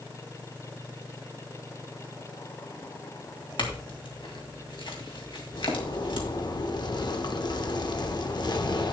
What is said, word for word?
(no speech)